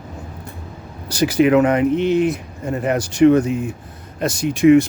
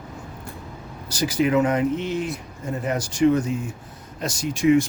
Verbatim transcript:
sixty-eight oh nine E, and it has two of the S C two